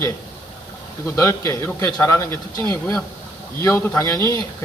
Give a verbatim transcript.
그리고 넓게 이렇게 자라는 게 특징이고요. 이어도 당연히